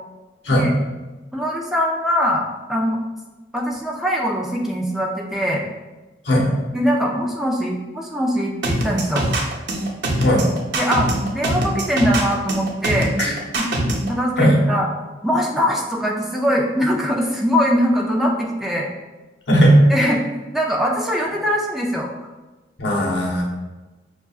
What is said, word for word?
で、はい。そのおじさんが、あの、私の最後の席に座ってて、はい。で、なんか、もしもし、もしもしって言ったんですよ。はで、あ、電話かけてんだなと思って、かたづい。けたら、もしもしとか言って、すごい、なんか、すごい、なんか怒鳴ってきて、はい。はい。で、なんか、私を呼んでたらしいんですよ。ああ。